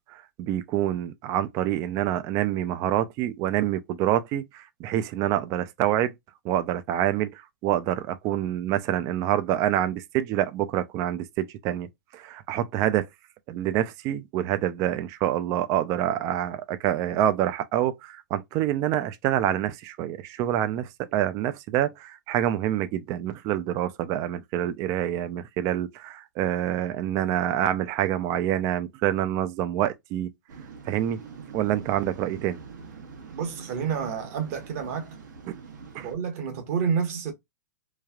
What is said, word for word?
بيكون عن طريق إن أنا أنمّي مهاراتي وأنمّي قدراتي، بحيث إن أنا أقدر أستوعب وأقدر أتعامل وأقدر أكون مثلًا النهارده أنا عند stage لأ، بُكرة أكون عند stage تانية. أحُط هدف لنفسي والهدف ده إن شاء الله أقدر أ أك أقدر أحققه عن طريق إن أنا أشتغل على نفسي شوية. الشغل على النفس على النفس ده حاجة مهمة جدًا، من خلال دراسة بقى، من خلال قراية، من خلال آآ إن أنا أعمل حاجة معيّنة، من خلال إن أنا أنظّم وقتي، فاهمني؟ والّا أنت عندك رأي تاني؟ بُص، خلّيني أبدأ كده معاك وأقول لك إن تطوير النَفْس